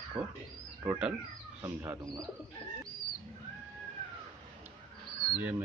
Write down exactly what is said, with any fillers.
को टोटल समझा दूंगा। ये